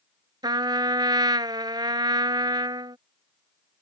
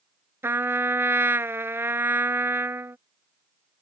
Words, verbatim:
(no speech)